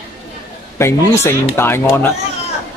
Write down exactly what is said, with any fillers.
秉性大案啦